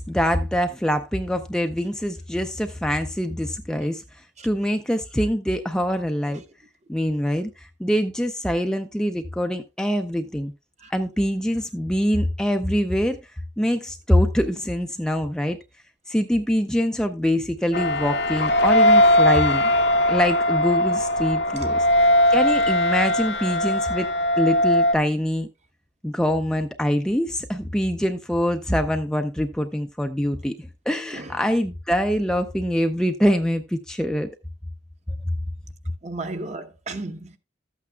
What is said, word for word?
that the flapping of their wings is just a fancy disguise to make us think they are alive. Meanwhile, they're just silently recording everything. And pigeons being everywhere makes total sense now, right? City pigeons are basically walking or even flying, like Google Street Views. Can you imagine pigeons with little tiny government I Ds? Pigeon four seven one reporting for duty. I die laughing every time I picture it. Oh my god.